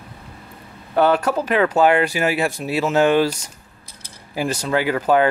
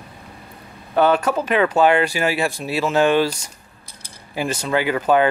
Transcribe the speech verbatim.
A couple pair of pliers, you know, you have some needle nose and just some regular pliers.